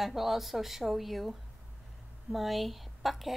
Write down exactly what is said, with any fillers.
I will also show you my bucket.